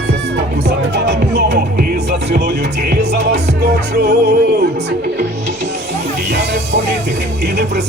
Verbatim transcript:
Заповедно і зацілують, і залоскочуть. Я не політик і не президент.